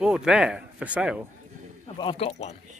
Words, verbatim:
Board there for sale. But I've got one.